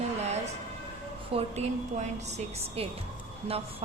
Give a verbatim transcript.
as fourteen point six eight. Now